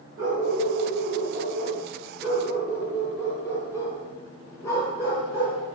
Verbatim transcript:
(no speech)